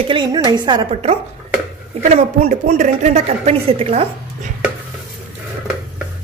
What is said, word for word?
வைக்கல இன்னும் நைஸாக அரைப்பட்டுரும். இப்போ நம்ம பூண்டு பூண்டு ரெண்டு ரெண்டாக கட் பண்ணி சேர்த்துக்கலாம்.